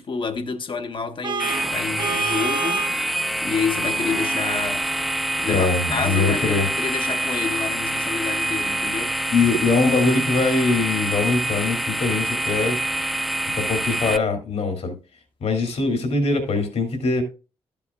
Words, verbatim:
tipo, a vida do seu animal tá em, tá em jogo, e aí você vai querer deixar levar pra casa, ou vai querer deixar com ele lá na responsabilidade dele, entendeu? E, e é um bagulho que vai, vai aumentando, que também você quer, daqui a pouco você fala, ah, não, sabe? Mas isso, isso é doideira, pô, a gente tem que ter